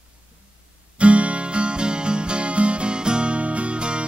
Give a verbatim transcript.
(no speech)